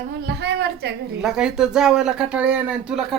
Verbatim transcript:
म्हणलं हाय वरच्या घरी. ला काही तर जावायला कटाळ येणार तुला